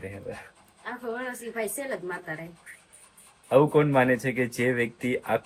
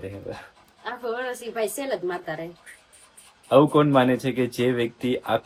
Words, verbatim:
આખો વર્ષ ભાઈ સેલ જ મારતા રહે. આવું કોણ માને છે કે જે વ્યક્તિ